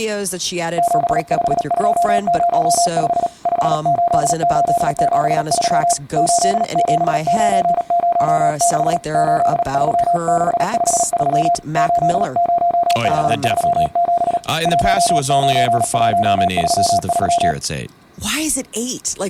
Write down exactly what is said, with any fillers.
videos that she added for Break Up With Your Girlfriend, but also um, buzzing about the fact that Ariana's tracks Ghostin' and In My Head are sound like they're about her ex, the late Mac Miller. Oh, yeah, um, definitely. Uh, in the past, it was only ever five nominees. This is the first year it's eight. Why is it eight? Like,